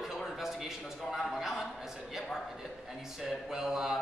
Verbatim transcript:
killer investigation that's going on in Long Island? I said, yeah, Mark, I did. And he said, well, uh,